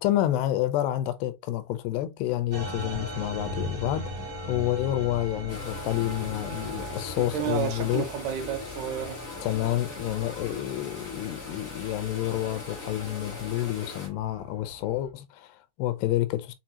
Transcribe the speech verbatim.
تمام، ع- عبارة عن دقيق كما قلت لك، يعني ينتجان مع بعضهم البعض، ويروى يعني القليل من الصوص يكون أو على شكل البلور. حبيبات صغيرة. تمام، يعني يعني يروى بقليل من البلور يسمى أو الصوص، وكذلك